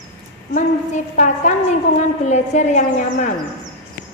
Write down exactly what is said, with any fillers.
Menciptakan lingkungan belajar yang nyaman.